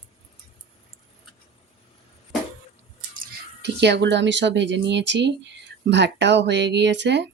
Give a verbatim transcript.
টিকিয়াগুলো আমি সব ভেজে নিয়েছি, ভাতটাও হয়ে গিয়েছে।